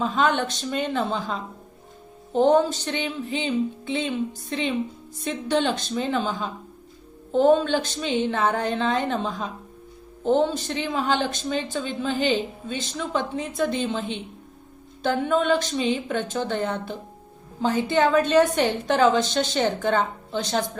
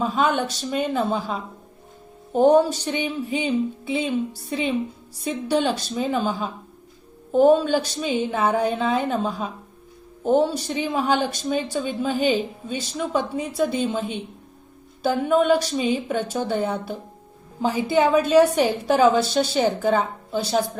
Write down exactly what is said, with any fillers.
महालक्ष्मी नमः. ओम श्रीं ह्रीं क्लीं श्रीं सिद्धलक्ष्मी नमः. ओम लक्ष्मी नारायणाय नमः. ओम श्री महालक्ष्मीच विद्महे विष्णुपत्नीच धीमहि तन्नो लक्ष्मी प्रचोदयात. माहिती आवडली असेल तर अवश्य शेअर करा. अशाच